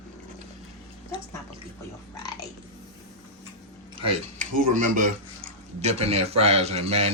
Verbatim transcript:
That's not supposed to be for your fries. Hey, who remember dipping their fries in mayonnaise?